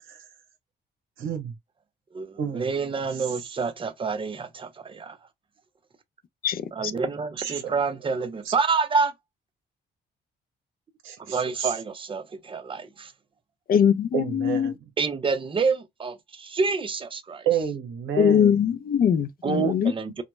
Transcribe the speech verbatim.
Lena no shata paria tapaya. Alena siprante lebe. Father, glorify yourself in her life. Amen. In the name of Jesus Christ. Amen. Go and enjoy